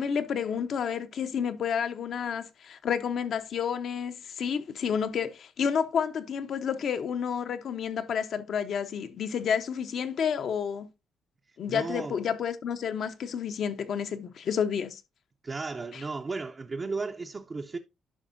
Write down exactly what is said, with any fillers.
le pregunto a ver que si me puede dar algunas recomendaciones, sí, sí, uno que, y uno cuánto tiempo es lo que uno recomienda para estar por allá, si dice ya es suficiente o ya te, pu- No, ya puedes conocer más que suficiente con ese, esos días. claro, no. Bueno, en primer lugar, esos cruceros.